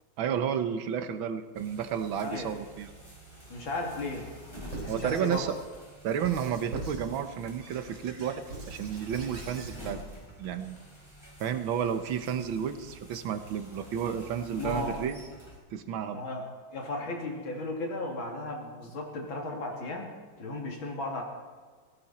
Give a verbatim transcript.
ايوه، اللي هو اللي في الاخر ده اللي كان دخل قاعد ايوه، يصوت فيها. مش عارف ليه. هو تقريبا شكله برضه. لسه، تقريبا هما بيحبوا يجمعوا الفنانين كده في كليب واحد عشان يلموا الفانز بتاعت، يعني فاهم، اللي هو لو في فانز الويجز فتسمع الكليب، لو في فانز ما لانا ديل هو ري تسمعها. ما يا فرحتي بتعملوا كده، وبعدها بالظبط بثلاث اربع ايام تلاقيهم بيشتموا بعض.